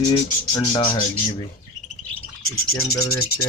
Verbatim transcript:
एक अंडा है ये भी, इसके अंदर देखते हैं